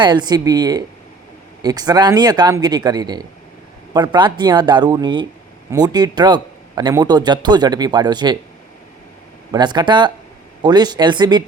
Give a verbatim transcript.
એલસીબીએ એક સરાહનીય કામગીરી કરીને પરપ્રાંતીય દારૂની મોટી ટ્રક અને મોટો જથ્થો ઝડપી પાડ્યો છે. Banaskantha police LCB